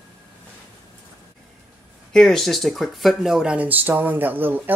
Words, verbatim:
Here is just a quick footnote on installing that little